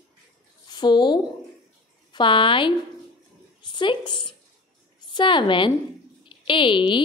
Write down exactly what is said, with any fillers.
four, five, six, seven, eight.